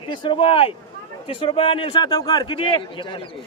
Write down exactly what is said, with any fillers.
तीस रुपये तीस रुपये अनिल सातवकर किती